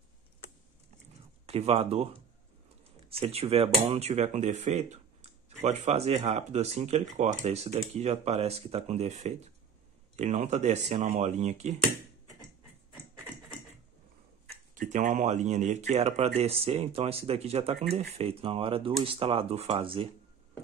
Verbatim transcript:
Clivador. Se ele tiver bom, não tiver com defeito, você pode fazer rápido assim que ele corta. Esse daqui já parece que tá com defeito. Ele não tá descendo a molinha aqui. Aqui tem uma molinha nele que era para descer, então esse daqui já tá com defeito. Na hora do instalador fazer